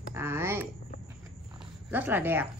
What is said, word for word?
Đấy, rất là đẹp.